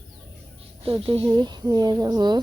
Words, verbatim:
তো দেখি নিয়ে যাবো।